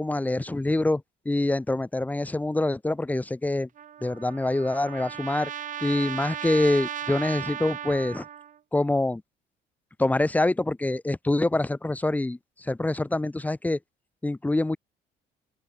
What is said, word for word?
como a leer sus libros y a entrometerme en ese mundo de la lectura porque yo sé que de verdad me va a ayudar, me va a sumar y más que yo necesito pues como tomar ese hábito porque estudio para ser profesor y ser profesor también tú sabes que incluye